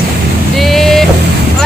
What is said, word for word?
di